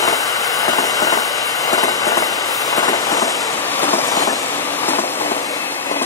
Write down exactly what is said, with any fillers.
(no speech)